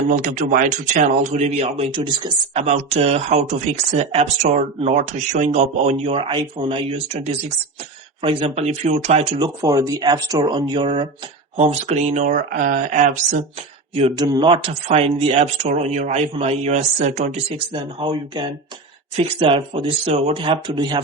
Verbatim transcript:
Welcome to my YouTube channel. Today we are going to discuss about uh, how to fix uh, App Store not showing up on your iPhone i O S twenty-six. For example, if you try to look for the App Store on your home screen or uh, apps, you do not find the App Store on your iPhone i O S twenty-six, then how you can fix that? For this, uh, what you have to do, you have